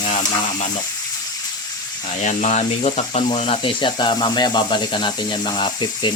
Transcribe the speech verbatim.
uh, mga manok. Ayan mga amigo, takpan muna natin siya at uh, mamaya babalikan natin yan mga fifteen